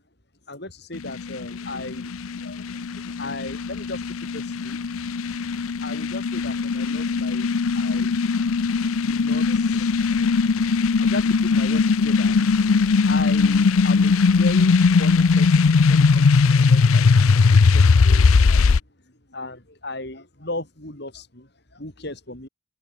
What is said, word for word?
I'm going to say that um, I, I let me just put it this way. I will just say that on my notes, I, I do not. I'm going to put my words together. I am a very funny person when it comes to my love life. I'm a good person, and I love who loves me, who cares for me.